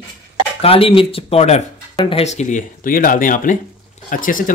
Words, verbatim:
काली मिर्च पाउडर है इसके लिए, तो ये डाल दें आपने अच्छे से।